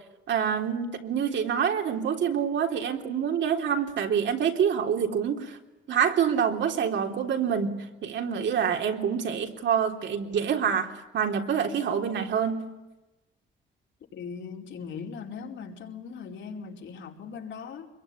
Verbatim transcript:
À, như chị nói thành phố Cebu á, thì em cũng muốn ghé thăm, tại vì em thấy khí hậu thì cũng khá tương đồng với Sài Gòn của bên mình, thì em nghĩ là em cũng sẽ kho- cái dễ hòa hòa nhập với lại khí hậu bên này hơn. Chị, chị nghĩ là nếu mà trong cái thời gian mà chị học ở bên đó